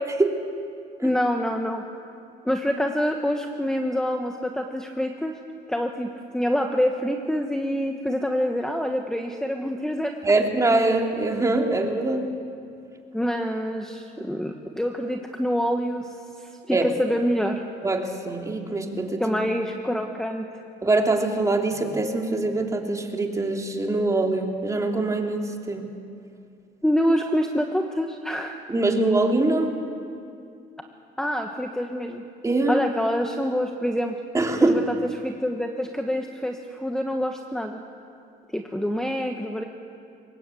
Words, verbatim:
Não, não, não. Mas por acaso hoje comemos ao almoço batatas fritas, que ela tipo, tinha lá pré-fritas e depois eu estava a dizer, ah, olha, para isto era bom ter zero. É verdade, é verdade. Mas eu acredito que no óleo fica é. a saber melhor. Claro que sim. E comeste batatas. Fica mais crocante. Agora estás a falar disso, apetece-me fazer batatas fritas no óleo. Já não como há imenso tempo. Ainda hoje comeste batatas? Mas no óleo não. Ah, fritas mesmo. É. Olha, aquelas são boas, por exemplo, as batatas fritas destas cadeias de fast food eu não gosto de nada. Tipo do Mac, do Burger